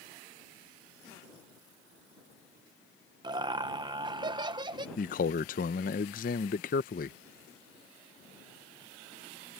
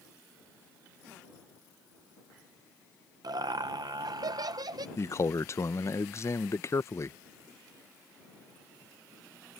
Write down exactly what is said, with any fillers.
He called her to him and examined it carefully.